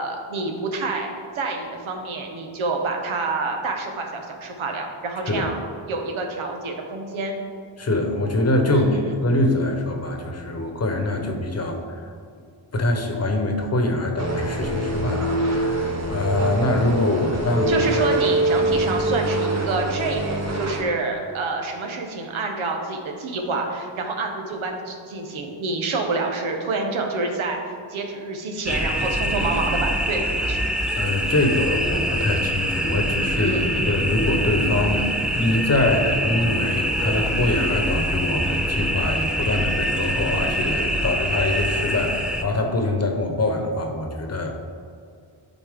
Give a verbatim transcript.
呃，你不太在意的方面，你就把它大事化小，小事化了，然后这样是的。有一个调节的空间。是的，我觉得就你嗯。举个例子来说吧，就是我个人呢就比较不太喜欢因为拖延而导致事情失败啊。呃，那如果我的伴侣就是说你整体上算是一个 J 人，就是呃什么事情按照自己的计划，然后按部就班的去进行。你受不了是拖延症，就是在截止日期前，然后匆匆忙忙的把它对回去。呃，这个我不太清楚，我只是觉得如果对方一再因为他的拖延而导致我们计划不断的被延后，而且导致他一些失败，然后他不停地在跟我抱怨的话，我觉得